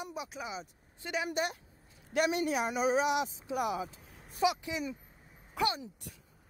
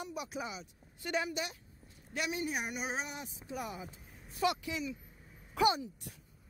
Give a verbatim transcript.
Amber cloth. See them there? Them in here, no rascal cloth. Fucking cunt.